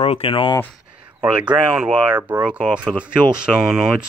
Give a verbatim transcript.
broken off, or the ground wire broke off of the fuel solenoid.